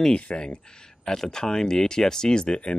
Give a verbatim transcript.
anything at the time the A T F sees it and